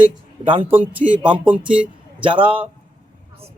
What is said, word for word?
ডানপন্থী বামপন্থী যারা